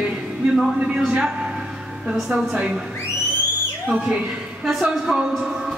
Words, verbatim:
We're marking the wheels yet, but there's still time. Okay, this song's called